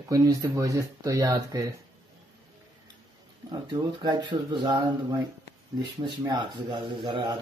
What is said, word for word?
कुछ विज बजित तो याद कर तूत कत बह जान दोपान लिचम मे गल जरा